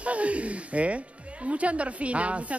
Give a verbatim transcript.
¿Eh? Mucha endorfina. Ah, mucha